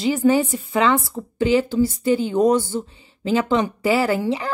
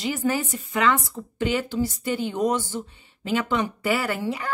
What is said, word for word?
Diz, né, esse frasco preto misterioso, vem a pantera, nha,